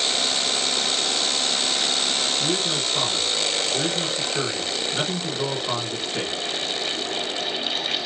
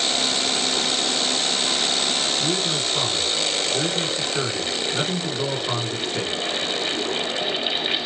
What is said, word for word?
There is no spy. There is no security. Nothing to go upon but faith.